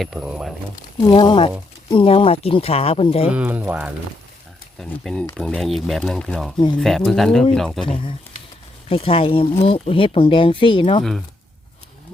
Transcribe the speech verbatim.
เพิ่งมาที่ยังมายังมากินขาเพิ่นได้มันหวานตัวนี้เป็นเพิ่งแดงอีกแบบนึงพี่น้องแสบคือกันเด้อพี่น้องตัวนี้คล้ายๆหมูเฮ็ดเพิ่งแดงซี่เนาะ